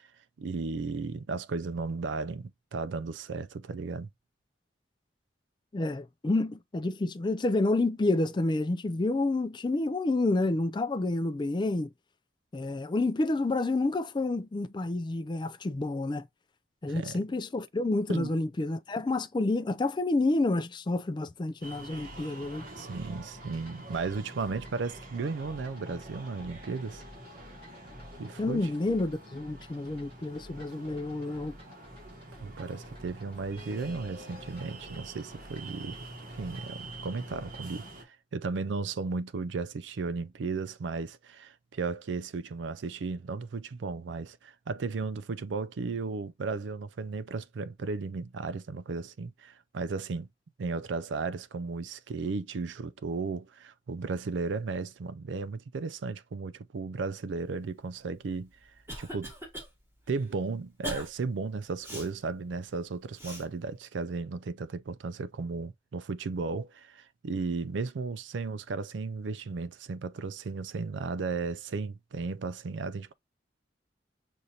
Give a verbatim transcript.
e as coisas não darem, tá dando certo, tá ligado? É, é difícil. Você vê, na Olimpíadas também, a gente viu um time ruim, né? Não estava ganhando bem. É, Olimpíadas, o Brasil nunca foi um, um país de ganhar futebol, né? A gente É, sempre sofreu muito nas Olimpíadas, até o masculino, até o feminino, eu acho que sofre bastante nas Olimpíadas, né? sim, sim. Mas ultimamente parece que ganhou, né, o Brasil nas Olimpíadas de Eu não me fute. lembro das últimas Olimpíadas se o Brasil ganhou ou não. Parece que teve um mais que ganhou recentemente. Não sei se foi de. Enfim, é, comentaram comigo. Eu também não sou muito de assistir Olimpíadas, mas pior que esse último eu assisti, não do futebol, mas a teve um do futebol que o Brasil não foi nem para as preliminares, né, uma coisa assim. Mas assim, em outras áreas como o skate, o judô, o brasileiro é mestre, mano. É muito interessante como, tipo, o brasileiro ele consegue. Tipo, ter bom, é, ser bom nessas coisas, sabe? Nessas outras modalidades que às vezes não tem tanta importância como no futebol. E mesmo sem os caras sem investimento, sem patrocínio, sem nada, é, sem tempo, assim, a gente